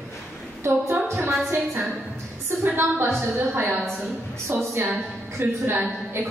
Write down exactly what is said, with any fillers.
Doktor Kemal Tekten sıfırdan başladığı hayatın sosyal, kültürel, ekonomik